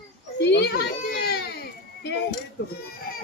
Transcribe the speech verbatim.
কি হচ্ছে